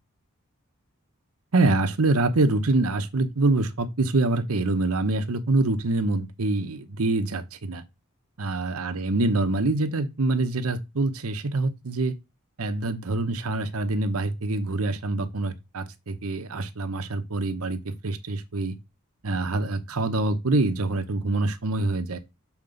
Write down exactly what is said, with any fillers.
হ্যাঁ, আসলে রাতের রুটিন আসলে কি বলবো? সবকিছুই আমার একটা এলোমেলো। আমি আসলে কোন রুটিনের মধ্যেই দিয়ে যাচ্ছি না। আ আর এমনি নরমালি যেটা মানে যেটা চলছে সেটা হচ্ছে যে অ্যা ধ ধরুন সারা সারাদিনে বাহির থেকে ঘুরে আসলাম বা কোন একটা কাজ থেকে আসলাম। আসার পরেই বাড়িতে ফ্রেশ-ট্রেশ হয়ে আ হা খাওয়া-দাওয়া করেই যখন একটা ঘুমানোর সময় হয়ে যায়।